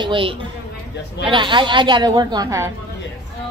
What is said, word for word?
Wait, I got I, I gotta work on her.